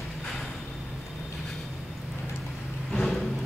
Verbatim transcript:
(no speech)